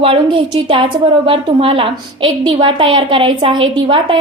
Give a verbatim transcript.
वाळून घ्यायची. त्याचबरोबर तुम्हाला एक दिवा तयार करायचा आहे. दिवा तयार